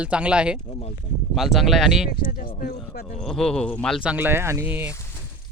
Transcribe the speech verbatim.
चांगला आहे, माल चांगला आहे आणि हो हो माल चांगला आहे आणि